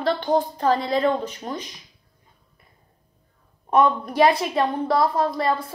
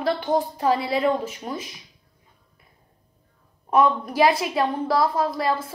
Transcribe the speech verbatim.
Burada tost taneleri oluşmuş. Gerçekten bunu daha fazla yapsa